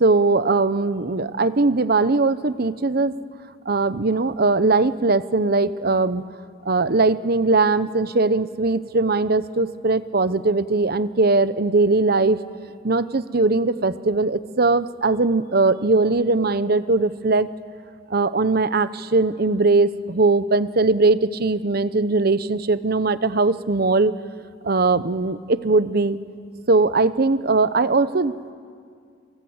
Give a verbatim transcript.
So um, I think Diwali also teaches us, uh, you know, a life lesson like um, uh, lighting lamps and sharing sweets remind us to spread positivity and care in daily life, not just during the festival. It serves as an uh, yearly reminder to reflect uh, on my action, embrace hope, and celebrate achievement in relationship, no matter how small um, it would be. So I think uh, I also